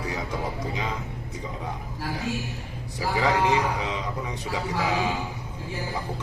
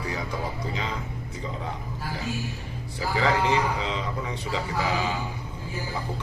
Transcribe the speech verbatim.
atau waktunya tiga orang. Ya. Saya kira ini eh, apa namanya sudah kita lakukan.